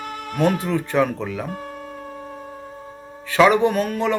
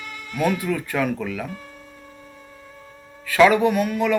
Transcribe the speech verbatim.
মন্ত্র উচ্চারণ করলাম। সর্বমঙ্গল